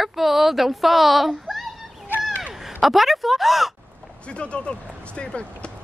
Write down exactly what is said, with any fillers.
Careful, don't fall. A butterfly. See, don't, don't, don't. Stay back.